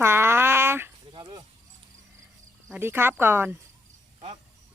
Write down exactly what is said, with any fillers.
ตาสวัสดีครับก่อน